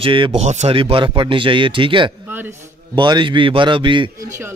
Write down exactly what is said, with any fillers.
मुझे बहुत सारी बर्फ पड़नी चाहिए, ठीक है? बारिश बारिश भी, बर्फ भी।